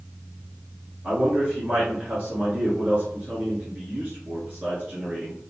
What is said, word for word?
I wonder if he mightn't have some idea of what else plutonium can be used for besides generating